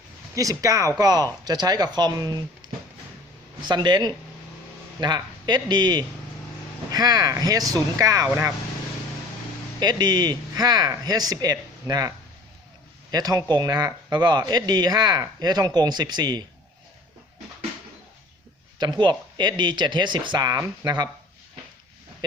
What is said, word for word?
ยี่สิบเก้าก็จะใช้กับคอม Sundance นะฮะ เอส ดี ห้า เอช ศูนย์เก้า นะครับ เอส ดี ห้า เอช สิบเอ็ด นะฮะ H ฮ่องกงนะฮะแล้วก็ เอส ดี ห้า H ฮ่องกงสิบสี่จำพวก เอส ดี เจ็ด เอช สิบสาม นะครับ